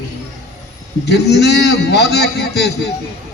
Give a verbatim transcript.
ਜਿੰਨੇ ਵਾਅਦੇ ਕੀਤੇ ਸੀ